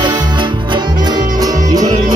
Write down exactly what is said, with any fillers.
(no speech)